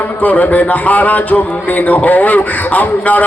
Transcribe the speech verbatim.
করবেন হারাজুম মিনহু আপনারা